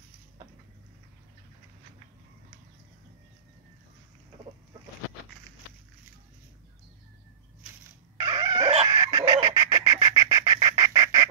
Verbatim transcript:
(no speech)